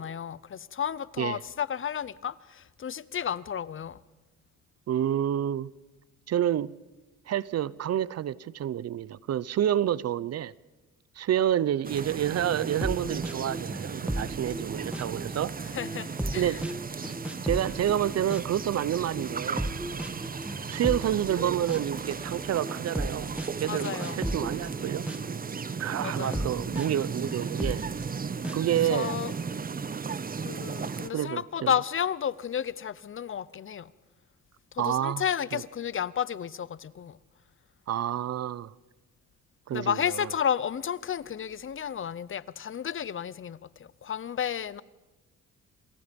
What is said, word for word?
그래서 처음부터 예. 시작을 하려니까 좀 쉽지가 않더라고요. 음, 저는 헬스 강력하게 추천드립니다. 그 수영도 좋은데, 수영은 이제 여자, 여성분들이 좋아하잖아요. 날씬해 지고 이렇다고 그래서. 근데 제가, 제가 볼 때는 그것도 맞는 말인데, 수영 선수들 보면은 이렇게 상체가 크잖아요. 걔들 헬스 많이 할걸요? 다 나서 무게, 무게, 무게. 그게. 근데 생각보다 저... 수영도 근육이 잘 붙는 것 같긴 해요. 저도 아, 상체에는 계속 근육이 안 빠지고 있어가지고. 아. 근데 막 헬스처럼 엄청 큰 근육이 생기는 건 아닌데 약간 잔 근육이 많이 생기는 것 같아요. 광배나